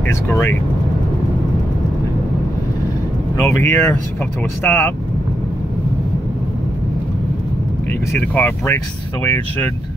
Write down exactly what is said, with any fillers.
is great. And over here, so we come to a stop. You can see the car brakes the way it should.